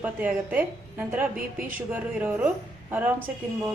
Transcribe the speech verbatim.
ಉತ್ಪತ್ತಿ ಆಗುತ್ತೆ. ನಂತರ ಬಿ ಪಿ ಶುಗರ್ ಇರೋರು ಆರಾಮ್ಸೆ ತಿನ್ಬೋದು.